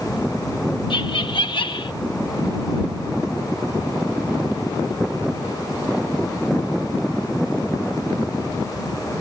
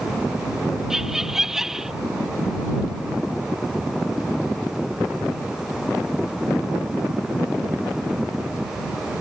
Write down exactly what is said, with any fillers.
(no speech)